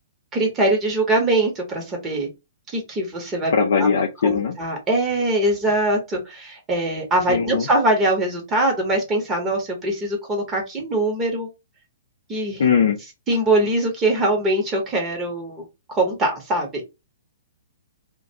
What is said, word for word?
critério de julgamento pra saber que que você vai Pra mandar avaliar aquilo, né. contar é, exato. Eh, avali não Uhum. só avaliar o resultado, mas pensar: "Nossa, eu preciso colocar que número que Hum. simboliza o que realmente eu quero contar", sabe.